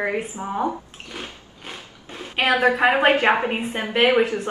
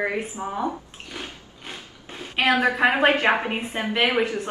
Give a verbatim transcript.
very small. And they're kind of like Japanese senbei, which is